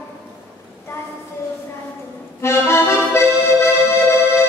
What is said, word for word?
Das ist so